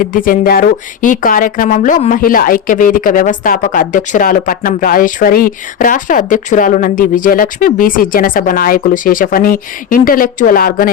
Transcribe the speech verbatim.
ప్రసిద్ధి చెందారు. ఈ కార్యక్రమంలో మహిళా ఐక్యవేదిక వ్యవస్థాపక అధ్యక్షురాలు పట్నం రాజేశ్వరి, రాష్ట్ర అధ్యక్షురాలు నంది విజయలక్ష్మి, బీసీ జనసభ నాయకులు శేషఫని, ఇంటలెక్చువల్ ఆర్గనైజేషన్